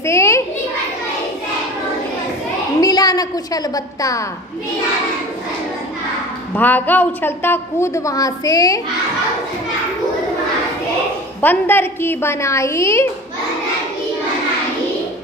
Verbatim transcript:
से मिला न कुछ अलबत्ता, भागा उछलता कूद वहां से, बंदर की बनाई